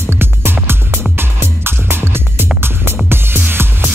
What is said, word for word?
(no speech)